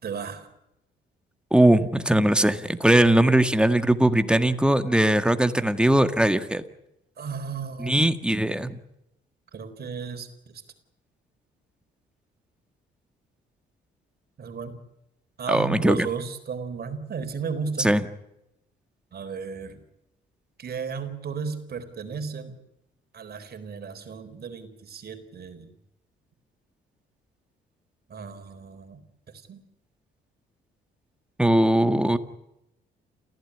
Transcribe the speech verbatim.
Te va. Uh, esto no me lo sé. ¿Cuál era el nombre original del grupo británico de rock alternativo Radiohead? Ni Ah, idea. creo que es esto. Es bueno. Oh, me Ah, los equivoqué. dos estamos mal. Eh, sí me gusta. Sí. A ver, ¿qué autores pertenecen a la generación de veintisiete? Ah, ¿esto? Uh,